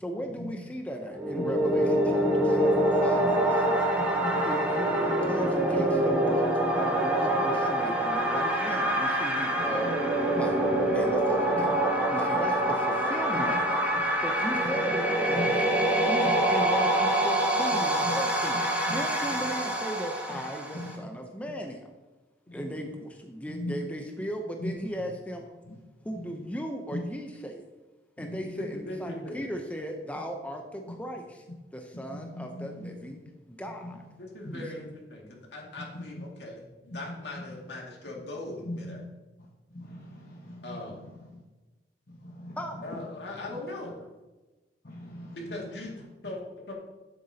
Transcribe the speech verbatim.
So where do we see that at? In Revelation chapter seven. They, they spilled, but then he asked them, who do you or ye say? And they said, and Simon Peter said, thou art the Christ, the Son of the living God. This is very interesting, because I, I mean, okay, that might have, might have struck gold a minute. Um, uh, I, I don't know. Because you, so, so